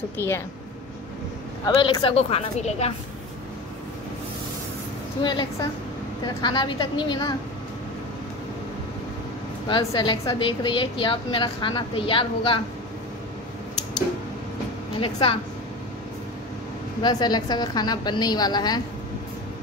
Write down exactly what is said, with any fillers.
चुकी है। अब एलेक्सा को खाना भी लेगा। क्यों एलेक्सा, तेरा खाना अभी तक नहीं मिला? बस एलेक्सा देख रही है कि अब मेरा खाना तैयार होगा। एलेक्सा, बस एलेक्सा का खाना बनने ही वाला है।